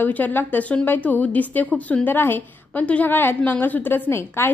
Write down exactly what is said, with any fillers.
विचारू लागतं, सुनबाई तू दिसते खूप सुंदर आहे, पण तुझ्या गळ्यात मंगळसूत्रच नाही, काय